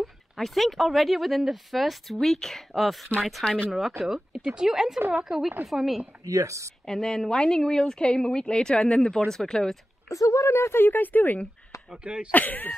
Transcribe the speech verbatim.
I think already within the first week of my time in Morocco. Did you enter Morocco a week before me? Yes. And then Winding Wheels came a week later and then the borders were closed. So what on earth are you guys doing? Okay, so